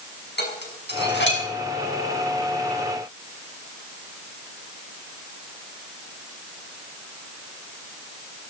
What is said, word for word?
(no speech)